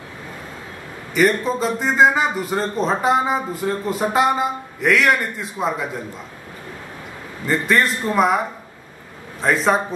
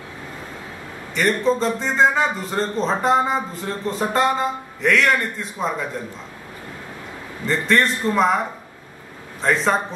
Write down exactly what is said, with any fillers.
एक को गद्दी देना, दूसरे को हटाना, दूसरे को सटाना, यही है नीतीश कुमार का जलवा। नीतीश कुमार ऐसा